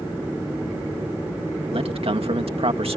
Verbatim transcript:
Let it come from its proper